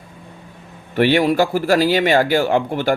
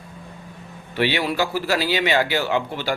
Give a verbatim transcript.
तो ये उनका खुद का नहीं है, मैं आगे आपको बता